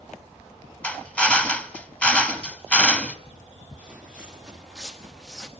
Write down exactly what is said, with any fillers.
(no speech)